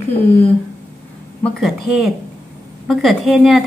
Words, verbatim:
คือมะเขือเทศมะเขือเทศเนี่ย